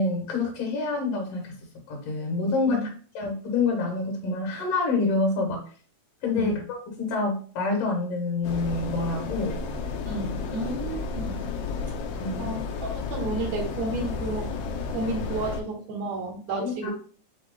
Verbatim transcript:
네. 그렇게 해야 한다고 생각했었었거든. 모든 걸 다 그냥 모든 걸 나누고 정말 하나를 이루어서 막 근데 음. 그건 진짜 말도 안 되는 거라고. 음. 음. 음. 아 어쨌든 오늘 내 고민 도 고민 도와줘서 고마워. 나 지금